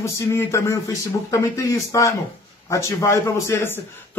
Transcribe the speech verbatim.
o sininho aí também no Facebook, também tem isso, tá, irmão? Ativar aí pra você receber.